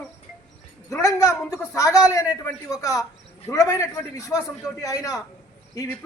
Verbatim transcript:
దృఢంగా ముందుకు సాగాలి అనేటువంటి ఒక దృఢమైనటువంటి విశ్వాసంతో ఆయన ఈ